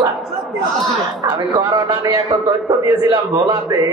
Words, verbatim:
আমি করোনা নিয়ে একটা তথ্য দিয়েছিলাম ভোলাতে।